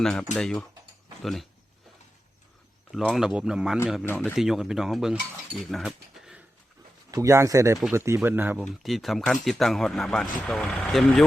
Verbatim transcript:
นะครับได้อยู่ตัวนี้ร้องระบบน้ำมันอยู่ครับพี่น้องได้ที่ยกกับพี่น้องเขาเบิ้งอีกนะครับทุกอย่างใส่ได้ปกติเบิ้ลนะครับผมที่สำคัญติดตั้งฮอตหน้าบ้านที่เก่าเต็มอยู่